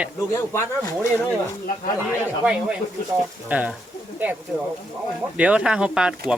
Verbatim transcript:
ลูกยังฟัดนะหมูนี่น้อยว่ะราคาหลายไว้ไว้คือต่อเออเดี๋ยวถ้าเขาปาดขวม